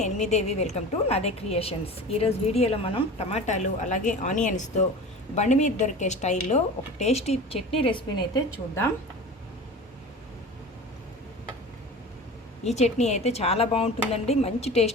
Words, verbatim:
ఎనిమిదేవి welcome to నాదే creations. ఈరోజు వీడియోలో మనం టమాటాలు అలాగే ఆనియన్స్తో బండి మీద దొరికే స్టైల్లో ఒక టేస్టీ చట్నీ రెసిపీని అయితే చూద్దాం. ఈ చట్నీ అయితే చాలా బాగుంటుందండి, మంచి టేస్ట్